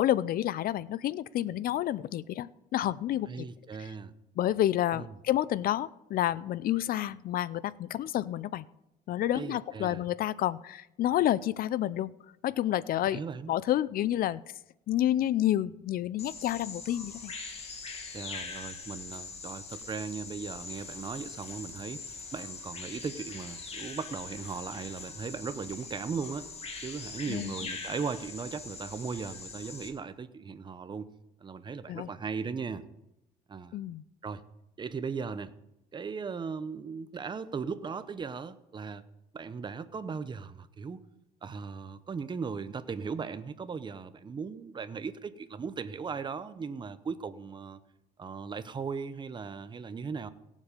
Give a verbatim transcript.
Mỗi lần mình nghĩ lại đó bạn, nó khiến cho tim mình nó nhói lên một nhịp vậy đó, nó hẫng đi một nhịp. Ây chà! Bởi vì là Ừm. cái mối tình đó là mình yêu xa mà người ta còn cắm sừng mình đó bạn, rồi nó đớn Ây đau cuộc đời mà chà! người ta còn nói lời chia tay với mình luôn. Nói chung là, trời ơi, Vậy hả bạn? mọi thứ, kiểu như là, như như nhiều nhiều đi nhát dao đâm vào tim vậy đó bạn. Trời ơi, mình, ờ, trời ơi, thực ra nha, bây giờ nghe bạn nói vậy xong á, mình thấy bạn còn nghĩ tới chuyện mà, kiểu, bắt đầu hẹn hò lại là bạn thấy bạn rất là dũng cảm luôn á. Chứ á hả, nhiều người mà trải qua chuyện đó chắc người ta hổng bao giờ người ta dám nghĩ lại tới chuyện hẹn hò luôn, nên là mình thấy là bạn Trời rất ơi. là hay đó nha. À, Ừm. rồi, vậy thì bây giờ nè, cái, ơ, đã từ lúc đó tới giờ á là bạn đã có bao giờ mà, kiểu, ờ, có những cái người người ta tìm hiểu bạn, hay có bao giờ bạn muốn bạn nghĩ tới cái chuyện là muốn tìm hiểu ai đó nhưng mà cuối cùng, ờ, ờ, lại thôi hay là hay là như thế nào?